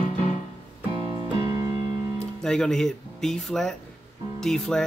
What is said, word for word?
Now you're going to hit B flat, D flat,